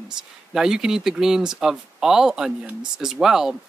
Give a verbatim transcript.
Now you can eat the greens of all onions as well,